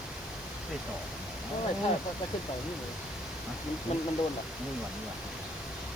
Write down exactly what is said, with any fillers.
ไม่ต่อไม่ถ้าถ้าขึ้นไปนี่เลยมันมันโดนแบบนี่หว่ะนี่หว่ะ